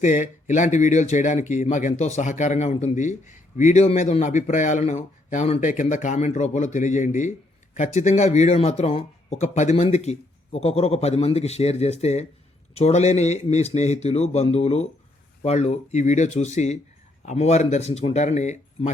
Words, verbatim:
ఇలాంటి వీడియోలు చేయడానికి మాకు ఎంతో సహకారంగా ఉంటుంది. వీడియో మీద ఉన్న అభిప్రాయాలను ఏమైనా ఉంటే కింద కామెంట్ రూపంలో తెలియజేయండి. ఖచ్చితంగా వీడియోని మాత్రం ఒక పది మందికి ఒక్కొక్కరు ఒక పది మందికి షేర్ చేస్తే చూడలేని మీ స్నేహితులు బంధువులు వాళ్ళు ఈ వీడియో చూసి అమ్మవారిని దర్శించుకుంటారని మా